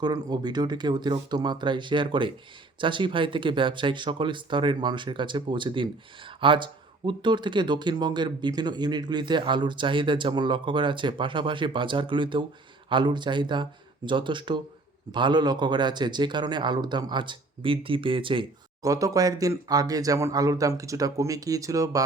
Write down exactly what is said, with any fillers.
করুন ও ভিডিওটিকে অতিরিক্ত মাত্রায় শেয়ার করে চাষি ভাই থেকে ব্যবসায়িক সকল স্তরের মানুষের কাছে পৌঁছে দিন। আজ উত্তর থেকে দক্ষিণবঙ্গের বিভিন্ন ইউনিটগুলিতে আলুর চাহিদা যেমন লক্ষ্য করা আছে, পাশাপাশি বাজারগুলিতেও আলুর চাহিদা যথেষ্ট ভালো লক্ষ্য করা আছে, যে কারণে আলুর দাম আজ বৃদ্ধি পেয়েছে। গত কয়েকদিন আগে যেমন আলুর দাম কিছুটা কমে গিয়েছিল বা